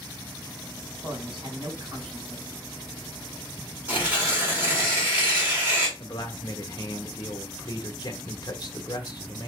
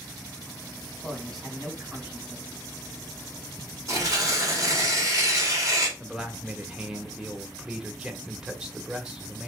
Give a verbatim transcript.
Foreigners have no consciences. The blacksmith's hand, the old pleader, gently touched the breast of the man.